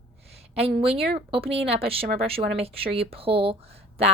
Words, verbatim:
And when you're opening up a shimmer brush, you want to make sure you pull